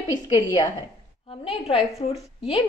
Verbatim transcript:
Piece के लिया है। हमने ड्राई फ्रूट्स ये